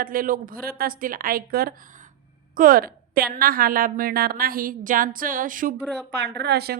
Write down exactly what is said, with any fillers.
राज्यातले लोक भरत असतील आयकर कर त्यांना हा लाभ मिळणार नाही. ज्यांचं शुभ्र पांढरं राशन